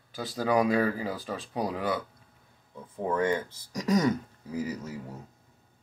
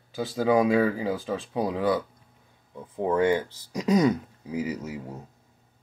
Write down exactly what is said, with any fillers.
touch that on there, you know, starts pulling it up, about four amps, immediately will